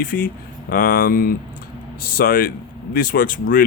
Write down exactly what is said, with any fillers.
Um, so this works really